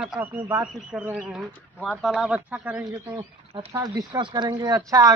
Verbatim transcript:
अपनी बातचीत कर रहे हैं, वार्तालाप अच्छा करेंगे तो अच्छा डिस्कस करेंगे, अच्छा